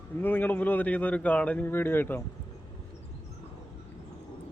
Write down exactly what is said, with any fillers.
ഇന്ന് നിങ്ങളുടെ മുമ്പിൽ വന്നിരിക്കുന്ന ഒരു ഗാർഡനിങ് വീഡിയോ ആയിട്ടാണ്.